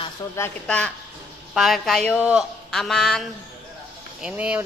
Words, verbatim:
Sudah kita palet kayu aman. Ini